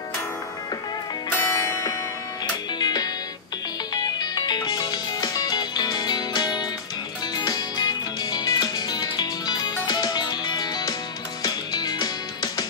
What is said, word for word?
(no speech)